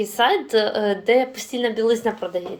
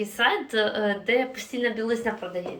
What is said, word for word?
сайт, де постільна білизна продається.